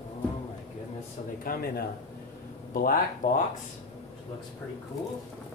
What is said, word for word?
Oh my goodness, so they come in a black box, which looks pretty cool.